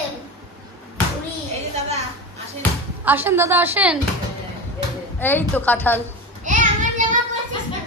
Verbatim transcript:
আসেন দাদা আসেন। এই তো কাঁঠাল।